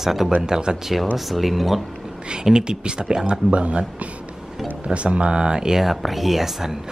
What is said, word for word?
Satu bantal kecil, selimut. Ini tipis tapi hangat banget. Terus sama ya perhiasan.